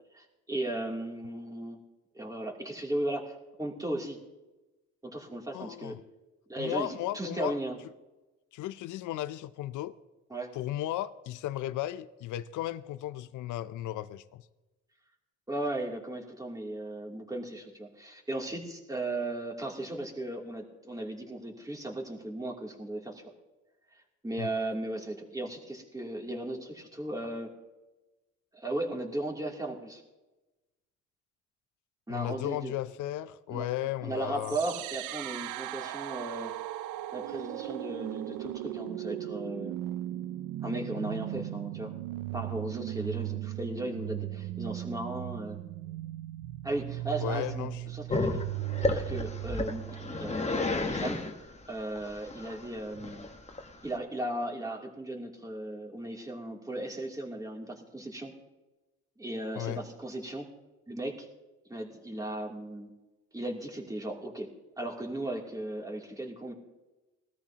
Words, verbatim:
Et hem et ouais, voilà. Et qu'est-ce que je veux dire? Oui, voilà. Par contre, toi aussi, Ponto, faut qu'on le fasse, hein, parce que Oh! là, les gens, ils Moi sont moi, tous pour moi, terminés, hein. tu tu veux que je te dise mon avis sur Ponto? Ouais. Pour moi, Issam Rebaï, il va être quand même content de ce qu'on a on aura fait, je pense. Ouais, ouais, il va quand même être content, mais heu, bon, quand même, c'est chaud, tu vois? Et ensuite, heu, enfin, c'est chaud parce qu'on a on avait dit qu'on faisait plus et en fait, on fait moins que ce qu'on devait faire, tu vois? Mais Mmh. heu, mais ouais, ça va être chaud. Et ensuite, qu'est-ce que il y avait un autre truc surtout, heu, ah ouais, on a deux rendus à faire en plus. On a un On a deux rendu rendus de à faire. on a Ouais, on on a le a rapport et après on a une présentation, heu, la présentation de de de tout le truc, hein, donc ça va être, heu, ah mec, on a rien fait, enfin, tu vois? Par rapport aux autres, il y a des gens, ils ont tout fait. Il y a des gens, ils ont de la ils ont un sous-marin, heu ah oui, ah c'est ah, Ouais, c'est non, bon, je tout suis ça, c'est que, hem, heu, Sam, heu, il avait, hem, il a il a il a répondu à notre, heu, on avait fait un pour le S A E C, on avait une partie de conception et heu, cette ouais. partie de conception, le mec, il m'a dit il a, mmh, il a dit que c'était genre OK. Alors que nous avec, heu, avec Lucas, du coup, on